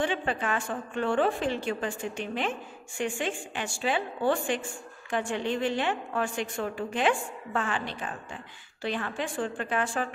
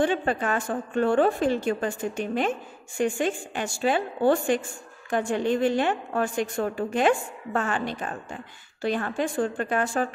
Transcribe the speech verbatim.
सूर्य प्रकाश और क्लोरोफिल की उपस्थिति में C six H twelve O six का जलीय विलयन और सिक्स ओ टू गैस बाहर निकालता है। तो यहाँ पे सूर्य प्रकाश और